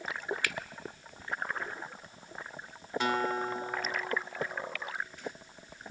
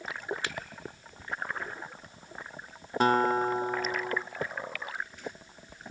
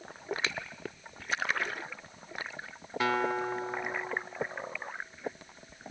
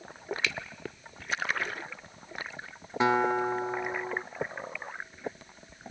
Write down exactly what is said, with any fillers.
(no speech)